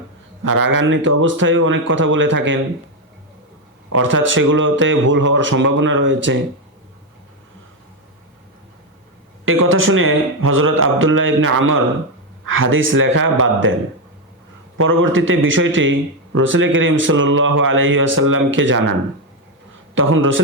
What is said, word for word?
আর রাগান্বিত অবস্থায়ও অনেক কথা বলে থাকেন, অর্থাৎ সেগুলোতে ভুল হওয়ার সম্ভাবনা রয়েছে। এই কথা শুনে হযরত আব্দুল্লাহ ইবনে আমর হাদিস লেখা বাদ দেন। পরবর্তীতে বিষয়টি রাসূল করিম সাল্লাল্লাহু আলাইহি ওয়াসাল্লামকে জানান। তখন রাসূল